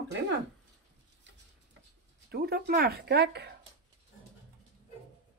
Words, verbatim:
Prima. Doe dat maar, kijk.